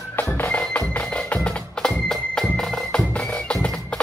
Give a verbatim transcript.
(no speech)